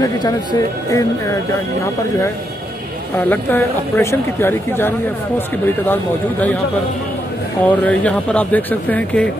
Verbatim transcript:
के अचानक से इन यहाँ पर जो है लगता है ऑपरेशन की तैयारी की जा रही है। फोर्स की बड़ी तादाद मौजूद है यहाँ पर और यहाँ पर आप देख सकते हैं कि